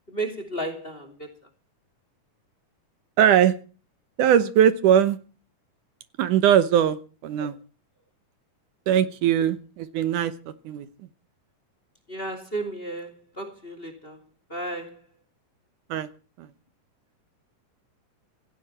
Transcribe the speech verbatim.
It makes it lighter and better. All right. That was a great one. And that's all for now. Thank you. It's been nice talking with you. Yeah, same here. Talk to you later. Bye. All right. Bye.